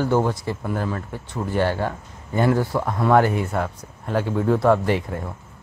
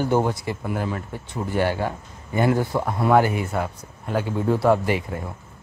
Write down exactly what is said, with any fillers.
दो बज के पंद्रह मिनट पर छूट जाएगा, यानी दोस्तों हमारे ही हिसाब से। हालांकि वीडियो तो आप देख रहे हो।